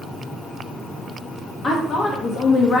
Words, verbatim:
I thought it was only right.